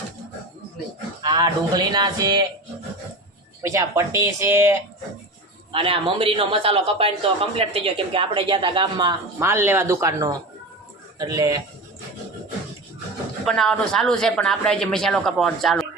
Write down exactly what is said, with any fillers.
આ ડુંગળીના છે, પછી આ પટ્ટી છે, અને આ મમરીનો મસાલો કપાઈને તો કમ્પ્લીટ થઈ ગયો, કેમ કે આપણે ગયા હતા ગામમાં માલ લેવા દુકાનનો, એટલે બનાવવાનું ચાલુ છે, પણ આપણે જે મસાલો કપાવવાનું ચાલુ